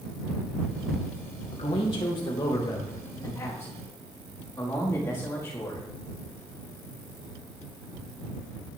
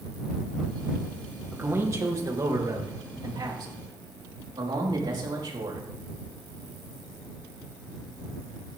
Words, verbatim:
But Gawain chose the lower road and passed along the desolate shore.